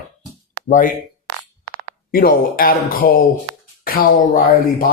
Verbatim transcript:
right? You know, Adam Cole, Kyle O'Reilly,